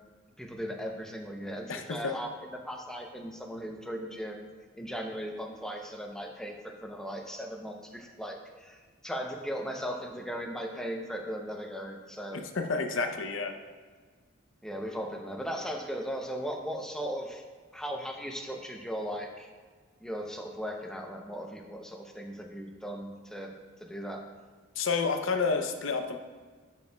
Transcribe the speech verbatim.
people do that every single year. uh, in the past, I've been someone who's joined the gym in January, gone twice, and then like paid for it for another like seven months before, like trying to guilt myself into going by paying for it, but I'm never going. So exactly, yeah. Yeah, we've all been there, but that sounds good as well. So, what what sort of how have you structured your like your sort of working out? Like, what have you what sort of things have you done to to do that? So I've kind of split up the